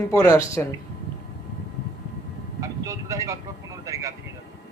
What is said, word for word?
পরে আসছেন? আমি চৌদ্দ তারিখ অথবা পনেরো তারিখ রাতে